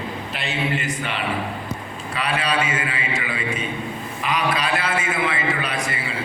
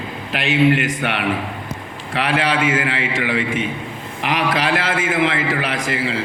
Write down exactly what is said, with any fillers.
Timeless ആണ്, കാലാതീതനായിട്ടുള്ള വ്യക്തി. ആ കാലാതീതമായിട്ടുള്ള ആശയങ്ങൾ